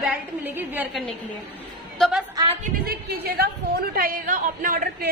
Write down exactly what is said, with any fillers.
Belt मिलेगी where करने के लिए। तो बस आके विजिट कीजिएगा, फोन उठाइएगा, अपना ऑर्डर